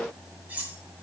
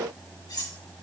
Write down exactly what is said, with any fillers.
(no speech)